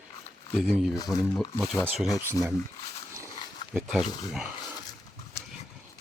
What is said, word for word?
Dediğim gibi bunun motivasyonu hepsinden beter oluyor.